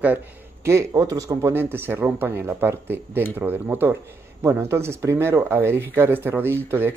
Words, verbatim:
que otros componentes se rompan en la parte dentro del motor. Bueno, entonces primero a verificar este rodillito de aquí.